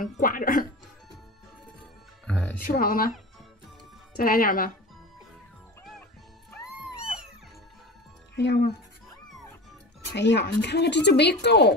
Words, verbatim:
挂这儿。哎，吃饱了吗？再来点吧。还要吗？哎呀，你看看这就没够。